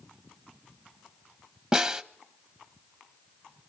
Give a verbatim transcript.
(no speech)